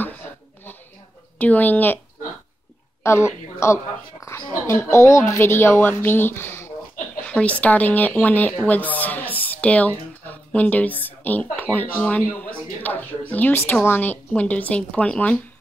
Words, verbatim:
doing a, a, an old video of me restarting it when it was still Windows eight point one. Used to run it Windows eight point one.